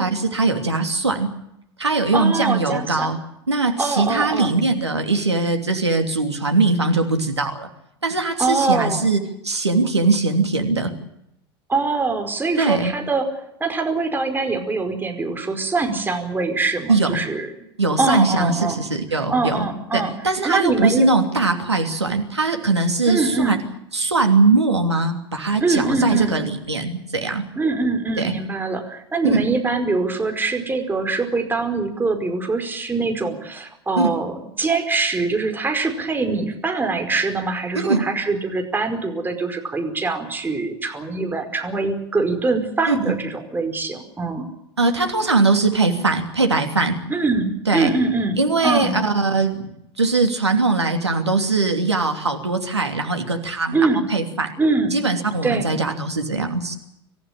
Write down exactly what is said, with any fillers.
来是它有加蒜，它有用酱油膏，哦、那其他里面的一些这些祖传秘方就不知道了。但是它吃起来是咸甜咸甜的。哦，所以说它的那它的味道应该也会有一点，比如说蒜香味是吗？有。就是有蒜香，哦、是是是，有、哦、有、哦，对，哦、但是它又不是那种大块蒜，它可能是蒜、嗯、蒜末吗？把它搅在这个里面，嗯、这样。嗯嗯嗯，对，明白了。那你们一般比如说吃这个是会当一个，比如说是那种，呃，嗯、兼食，就是它是配米饭来吃的吗？还是说它是就是单独的，就是可以这样去盛一碗，成为一个一顿饭的这种类型？嗯。呃，它通常都是配饭，配白饭。嗯，对，嗯嗯嗯因为、嗯、呃，就是传统来讲都是要好多菜，然后一个汤，嗯、然后配饭。嗯，基本上我们在家都是这样子。